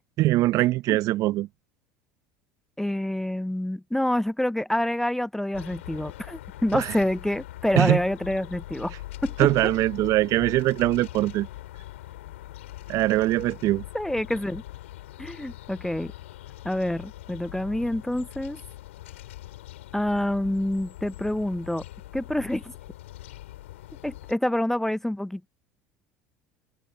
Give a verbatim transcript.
en un ranking que hace poco. Em, no, yo creo que agregaría otro día festivo. No sé de qué, pero agregaría otro día festivo. Totalmente, o sea, ¿de qué me sirve crear un deporte? Agrego el día festivo. Sí, qué sé. Ok, a ver, me toca a mí entonces. Am, te pregunto, ¿qué prefieres? Esta pregunta por ahí es un poquito